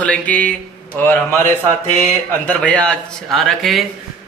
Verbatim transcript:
लेंगे और हमारे साथ अंदर भैया आज आ रखे